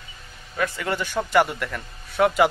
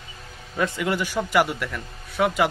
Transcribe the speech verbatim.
এগুলো যে সব চাদর দেখেন, সব চাদর